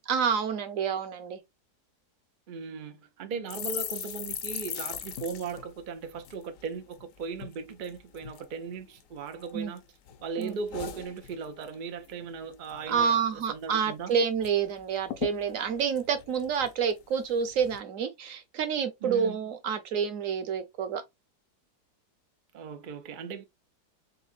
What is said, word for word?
ఆ! అవునండి. అవునండి. హ్మ్. అంటే నార్మల్‌గా కొంతమందికి రాత్రి ఫోను వాడకపోతే అంటే ఫస్ట్ ఒక పది ఒక పోయిన బెడ్ టైమ్‌కి పోయిన ఒక పది మినిట్స్ హ్మ్. వాడకపోయినా హ్మ్. వాళ్ళేదో కోల్పోయినట్టు ఫీల్ అవుతారు. మీరట్లా ఏమైనా ఆహ్, అయిన ఆహా! సందర్భం ఉందా? అట్లేం లేదండి. అట్లేం లేదు. అంటే ఇంతకుముందు అట్లా ఎక్కువ చూసేదాన్ని. కానీ ఇప్పుడు హ్మ్. అట్లేం లేదు ఎక్కువగా. ఓకే. ఓకే. అంటే